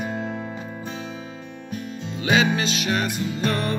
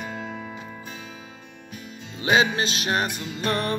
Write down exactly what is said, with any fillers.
Let me shine some love